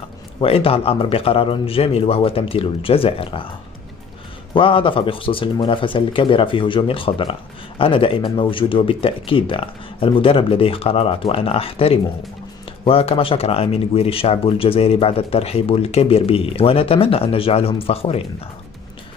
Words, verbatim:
وانتهى الأمر بقرار جميل وهو تمثيل الجزائر. وأضاف بخصوص المنافسة الكبيرة في هجوم الخضر: أنا دائما موجود وبالتأكيد المدرب لديه قرارات وأنا أحترمه. وكما شكر أمين قويري الشعب الجزائري بعد الترحيب الكبير به، ونتمنى أن نجعلهم فخورين.